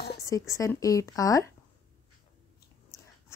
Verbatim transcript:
six and eight are